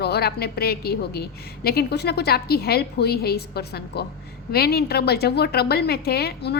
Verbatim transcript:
और आपने प्रे की होगी, लेकिन कुछ ना कुछ आपकी हेल्प हुई है इस पर्सन को। व्हेन इन ट्रबल, जब वो ट्रबल में थे उन्होंने